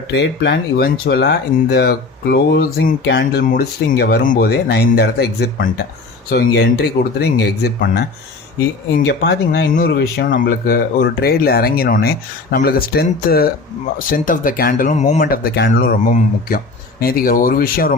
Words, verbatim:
Trade plan இவென்ச்சுவலாக இந்த closing candle முடிச்சுட்டு இங்கே வரும்போதே நான் இந்த இடத்த எக்ஸிட் பண்ணிட்டேன். ஸோ இங்கே என்ட்ரி கொடுத்துட்டு இங்கே எக்ஸிட் பண்ணேன். இங்கே பார்த்தீங்கன்னா இன்னொரு விஷயம், நம்மளுக்கு ஒரு ட்ரேடில் இறங்கினோடனே நம்மளுக்கு strength strength of the கேண்டிலும் moment of the கேண்டிலும் ரொம்ப முக்கியம். நேற்றுக்கு ஒரு விஷயம்